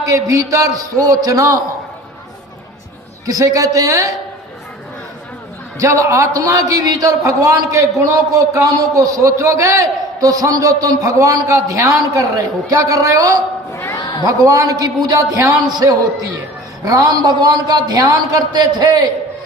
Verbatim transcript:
के भीतर सोचना किसे कहते हैं? जब आत्मा के भीतर भगवान के गुणों को, कामों को सोचोगे तो समझो तुम भगवान का ध्यान कर रहे हो। क्या कर रहे हो? भगवान की पूजा ध्यान से होती है। राम भगवान का ध्यान करते थे।